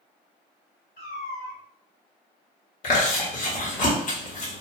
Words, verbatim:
(no speech)